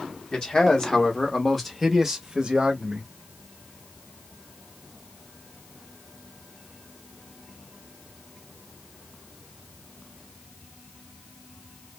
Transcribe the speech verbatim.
It has, however, a most hideous physiognomy.